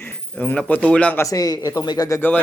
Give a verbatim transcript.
Yung naputulan kasi itong may kagagawa.